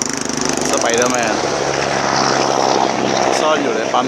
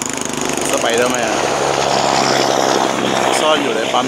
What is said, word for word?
สไปเดอร์แมนซ่อนอยู่ในปั๊ม